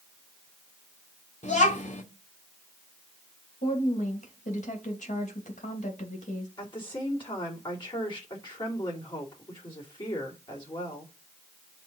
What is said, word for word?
Yes. Warden Link, the detective charged with the conduct of the case. At the same time, I cherished a trembling hope, which was a fear as well.